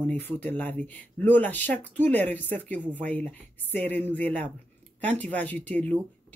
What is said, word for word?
Il faut te laver. L'eau là, chaque, tous les recettes que vous voyez là, c'est renouvelable. Quand tu vas ajouter l'eau,